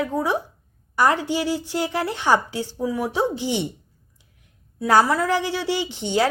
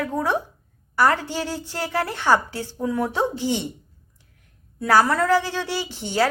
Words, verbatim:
গুঁড়ো আর দিয়ে দিচ্ছি এখানে হাফ টিস্পুন মতো ঘি। নামানোর আগে যদি ঘি আর